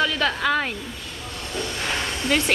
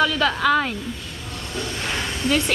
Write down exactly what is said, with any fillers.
Solid ein. This